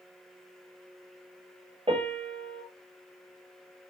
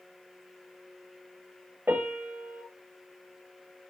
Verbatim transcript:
(no speech)